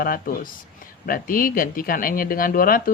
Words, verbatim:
ratus. Berarti gantikan N-nya dengan dua ratus.